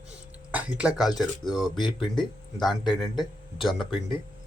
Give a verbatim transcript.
ఇట్లా కాల్చారు. బియ్య పిండి, దాంట్లో ఏంటంటే జొన్న పిండి,